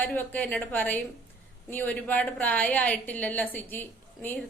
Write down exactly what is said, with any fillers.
ആരുമൊക്കെ എന്നോട് പറയും, നീ ഒരുപാട് പ്രായമായിട്ടില്ലല്ലോ സിജി, നീ